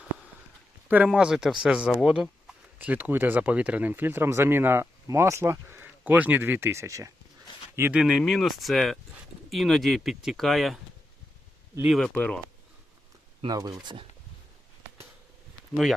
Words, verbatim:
Перемазуйте все з заводу, слідкуйте за повітряним фільтром, заміна масла кожні дві тисячі. Єдиний мінус – це іноді підтікає ліве перо на вилці. Ну як?